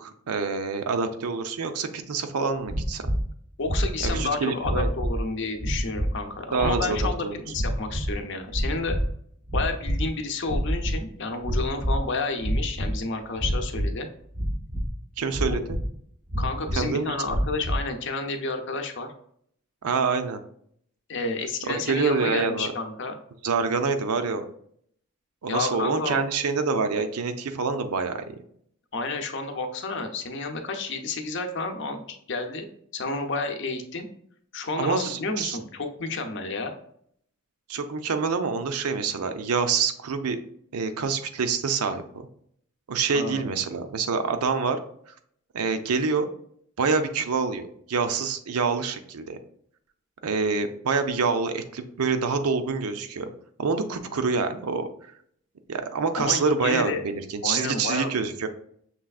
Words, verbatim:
eee, adapte olursun yoksa fitness'a falan mı gitsen? Boksa Ya gitsem vücut daha çok geliştirme adapte olurum diye düşünüyorum kanka. daha Ama ben hızlı şu adapte anda olursun. fitness yapmak istiyorum yani. Senin de bayağı bildiğin birisi olduğun için yani hocalığın falan bayağı iyiymiş. Yani bizim arkadaşlar söyledi. Kim söyledi? Kanka bizim bir Tanıdığın tane mı? arkadaş aynen Kenan diye bir arkadaş var. Aa aynen. Ee, eskiden O senin geliyor yanına ya gelmiş yanıma. kanka. Zarganaydı var ya o. O Ya nasıl olur? Onun kanka kendi şeyinde de var ya. Genetiği falan da bayağı iyi. aynen şu anda baksana senin yanında kaç yedi sekiz ay falan an- geldi. Sen onu bayağı eğittin. Şu anda Ama nasıl biliyor s- musun? Çok mükemmel ya. çok mükemmel ama onda şey mesela yağsız kuru bir e, kas kütlesine sahip o. O şey değil Ha. mesela. Mesela adam var e, geliyor bayağı bir kilo alıyor. Yağsız yağlı şekilde. E, bayağı bir yağlı etli böyle daha dolgun gözüküyor. Ama o da kupkuru yani. O ya, ama Ama kasları yine bayağı de belirgin. Çizgi aynen çizgi bayağı gözüküyor.